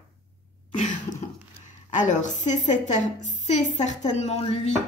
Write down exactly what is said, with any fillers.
Alors, c'est certainement lui